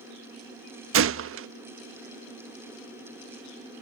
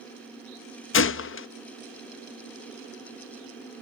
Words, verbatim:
(no speech)